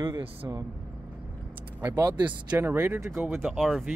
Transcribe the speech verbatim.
do this. Um, I bought this generator to go with the R V.